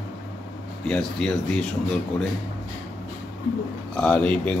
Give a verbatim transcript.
পেঁয়াজ টিয়াজ দিয়ে সুন্দর করে। আর এই বেগুন